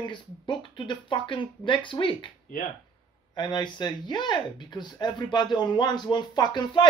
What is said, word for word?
is booked to the fucking next week. Yeah. And I said, yeah, because everybody on one's one fucking flight.